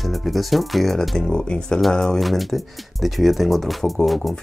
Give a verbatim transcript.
Esta es la aplicación que yo ya la tengo instalada, obviamente. De hecho, ya tengo otro foco configurado